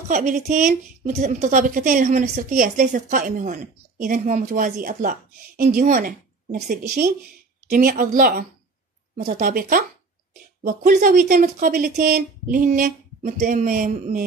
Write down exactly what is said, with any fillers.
قائمتين متطابقتين اللي هما نفس القياس، ليست قائمة هون، إذا هو متوازي أضلاع. عندي هون نفس الإشي، جميع أضلاعه متطابقة وكل زاويتين متقابلتين اللي هن